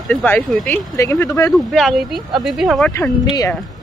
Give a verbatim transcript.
इस बारिश हुई थी, लेकिन फिर दोपहर धूप भी आ गई थी। अभी भी हवा ठंडी है।